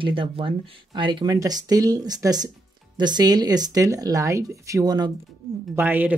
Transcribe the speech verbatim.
the one. I recommend the still the the sale is still live. If you wanna buy it,